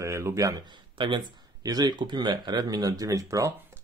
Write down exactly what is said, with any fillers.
Lubiany. Tak więc, jeżeli kupimy Redmi Note dziewięć Pro,